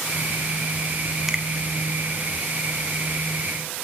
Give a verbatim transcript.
(no speech)